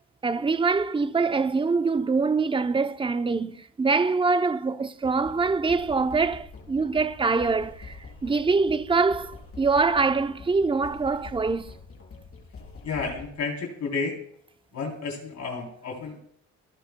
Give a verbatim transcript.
Everyone, people assume you don't need understanding. When you are the w- strong one, they forget you get tired. Giving becomes your identity, not your choice. Yeah, in friendship today, one person um, often